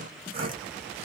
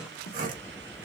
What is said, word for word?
(no speech)